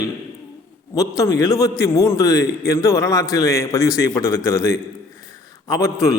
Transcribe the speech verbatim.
மொத்தம் எழுபத்தி மூன்று என்று வரலாற்றிலே பதிவு செய்யப்பட்டிருக்கிறது. அவற்றுள்